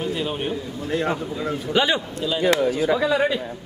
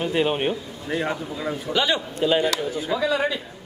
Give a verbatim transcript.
नहीं हाथ पकड़ा ला लो ओके ला रेडी